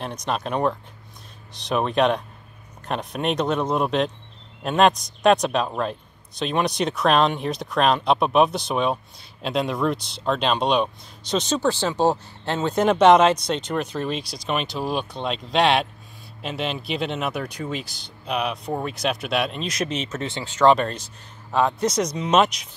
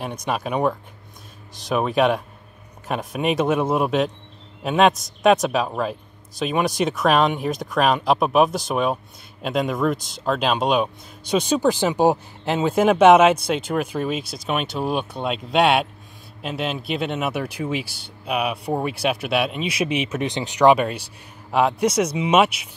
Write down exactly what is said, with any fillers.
and it's not going to work. So we got to kind of finagle it a little bit, and that's that's about right. So you want to see the crown, here's the crown up above the soil, and then the roots are down below. So super simple, and within about, I'd say, two or three weeks, it's going to look like that, and then give it another two weeks, uh, four weeks after that, and you should be producing strawberries. Uh, this is much